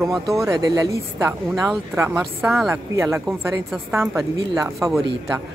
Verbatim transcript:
Promotore della lista Un'altra Marsala qui alla conferenza stampa di Villa Favorita.